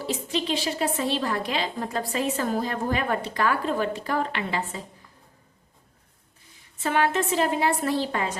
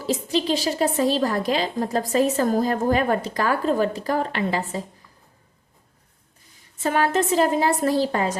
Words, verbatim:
स्त्री केशर का सही भाग है, मतलब सही समूह है, वो है वर्तिकाग्र, वर्तिका और अंडाशय। समांतर शिराविन्यास नहीं पाया जाता।